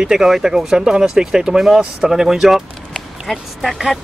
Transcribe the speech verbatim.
板川貴子さんと話していきたいと思います。高根こんにちは。勝ちたかっ